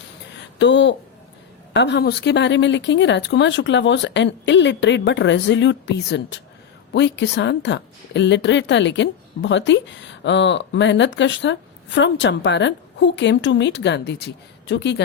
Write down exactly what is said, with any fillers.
तो अब हम उसके बारे में लिखेंगे। Rajkumar Shukla was an illiterate but resolute peasant. वो एक किसान था, इलिटरेट था लेकिन बहुत ही मेहनत कश था। From Champaran who came to meet Gandhi ji, जो कि